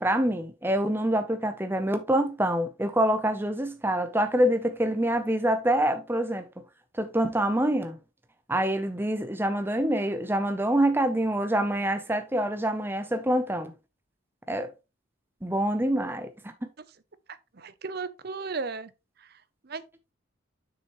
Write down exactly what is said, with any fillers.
para mim, é o nome do aplicativo, é Meu Plantão. Eu coloco as duas escalas. Tu acredita que ele me avisa até, por exemplo, tu plantão amanhã? Aí ele diz, já mandou um e-mail, já mandou um recadinho hoje, amanhã às sete horas de amanhã é seu plantão. É bom demais. Que loucura! Mas